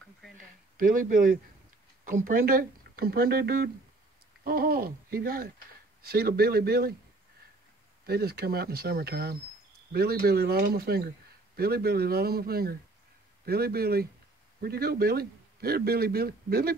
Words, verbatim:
Comprende. Billy, Billy. Comprende? Comprende, dude? Oh, he got it. See the Billy, Billy? They just come out in the summertime. Billy, Billy, light on my finger. Billy, Billy, light on my finger. Billy, Billy. Where'd you go, Billy? There's Billy, Billy. Billy.